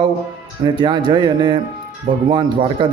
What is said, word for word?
અને ત્યાં જઈ અને ભગવાન દ્વારકા